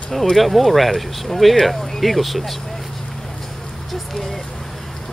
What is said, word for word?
Oh, we got more radishes over here. Eaglesons. Just get it.